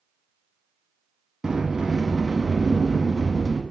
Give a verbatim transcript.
(no speech)